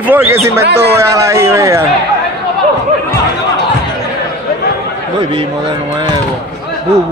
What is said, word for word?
Fue que se inventó, vean ahí, vean. Volvimos de nuevo. Uh.